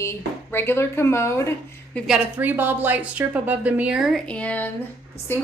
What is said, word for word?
A regular commode. We've got a three bulb light strip above the mirror and single